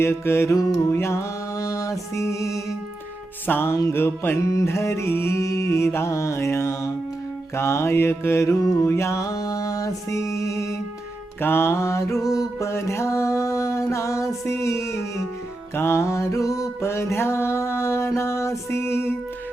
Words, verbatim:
करूयासी सांग पंढरी राया, काय करूयासी का रूप ध्यानासी, का रूप ध्यानासी